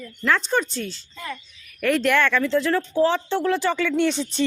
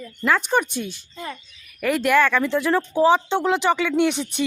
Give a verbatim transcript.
নাচ করছিস? হ্যাঁ। এই দেখ আমি তোর জন্য কতগুলো চকলেট নিয়ে এসেছি।